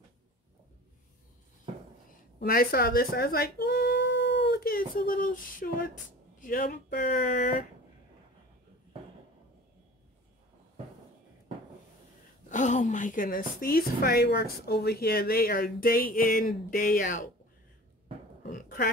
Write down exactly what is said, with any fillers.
When I saw this, I was like, oh, look, it's a little short jumper. Oh my goodness, these fireworks over here, they are day in, day out. Crack